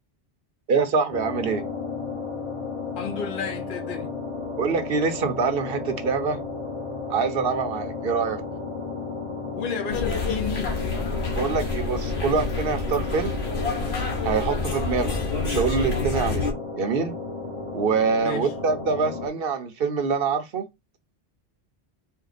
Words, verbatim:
ايه يا صاحبي عامل ايه؟ الحمد لله. انت إيه الدنيا؟ بقول لك ايه، لسه متعلم حتة لعبة عايز العبها معاك، ايه رأيك؟ قول يا باشا اديني. بقول لك ايه، بص، كل واحد فينا يختار فيلم هيحطه في دماغه، مش هقول للتاني عليه. جميل. و... وانت ماشي. ابدأ بقى اسألني عن الفيلم اللي انا عارفه،